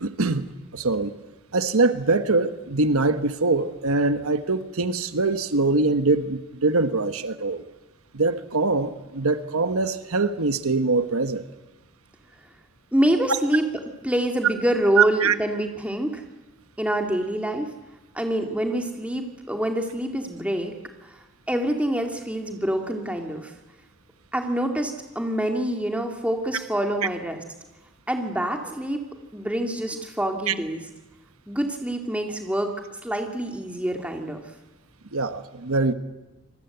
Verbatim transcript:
Sorry. I slept better the night before and I took things very slowly and did, didn't rush at all. That calm, that calmness helped me stay more present. Maybe sleep plays a bigger role than we think in our daily life. I mean, when we sleep, when the sleep is break, everything else feels broken kind of. I've noticed uh, many, you know, focus follow my rest. And bad sleep brings just foggy days. Good sleep makes work slightly easier kind of. Yeah, very